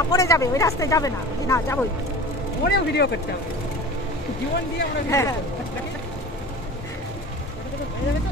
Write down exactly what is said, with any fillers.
পরে যাবে, ওই রাস্তায় যাবে না। না যাবোই, মনেও ভিডিও করতে হবে, জীবন দিয়ে আমরা